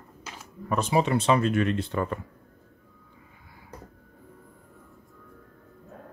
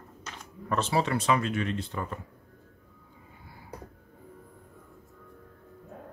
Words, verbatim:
Рассмотрим сам видеорегистратор.